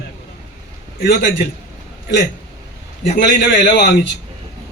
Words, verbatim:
എഴുപത്തഞ്ചിൽ അല്ലേ ഞങ്ങളിതിൻ്റെ വില വാങ്ങിച്ചു.